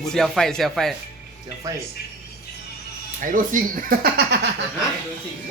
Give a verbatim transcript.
เสียไฟเสียไฟเสียไฟไฮโดรซิงไฮโดรซิง